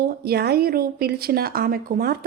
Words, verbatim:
యాయిరు పిలిచిన ఆమె కుమార్తె